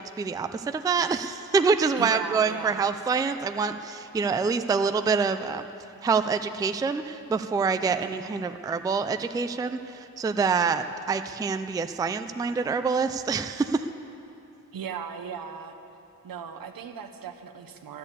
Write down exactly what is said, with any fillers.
to be the opposite of that, which is why I'm going for health science. I want, you know, at least a little bit of uh, health education before I get any kind of herbal education, so that I can be a science-minded herbalist. Yeah, yeah. No, I think that's definitely smart.